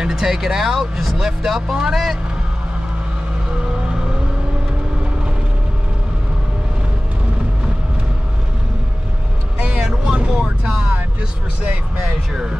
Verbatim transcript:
And to take it out, just lift up on it. And one more time, just for safe measure.